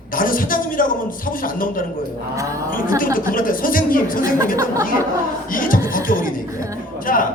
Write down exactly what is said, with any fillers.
나는 사장님이라고 하면 사무실 안 나온다는 거예요. 아 그때부터 그분한테 선생님, 선생님 했더니 이게, 이게 자꾸 바뀌어버리네 이게. 자.